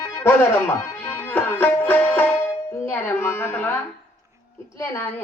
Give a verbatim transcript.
పోలేదమ్మా. ఇన్నారమ్మా కథలో ఇట్లేనా అని